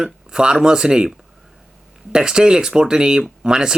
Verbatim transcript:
ഫാർമേഴ്സിനെയും textile എക്സ്പോർട്ടിനെയും മനസ്സിൽ